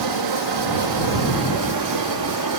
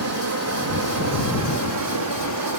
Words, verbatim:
(no speech)